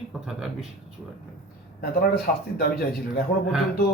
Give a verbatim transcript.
কথা তার বেশি কিছু আর না। তারা একটা শাস্তির দাবি চাইছিলেন, এখনো পর্যন্ত